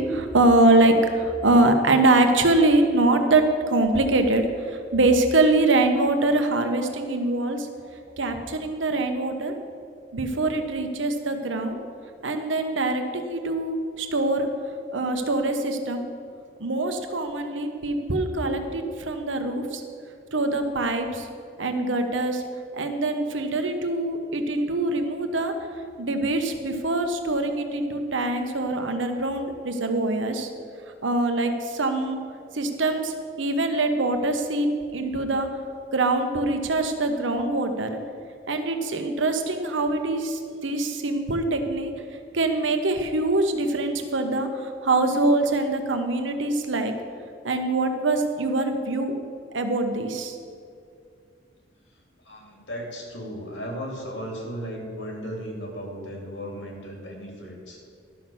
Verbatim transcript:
uh, like uh, and actually not that complicated. Basically, rainwater harvesting involves capturing the rainwater before it reaches the ground and then directing it to store uh, storage system. Most commonly, people collect it from the roofs through the pipes and gutters and then filter into it into remove the debris before storing it into tanks or underground reservoirs. Uh, like some systems even let water seep into the ground to recharge the groundwater. And it's interesting how it is this simple technique can make a huge difference for the households and the communities like. And what was your view about this? That's true. I was also like wondering about the environmental benefits.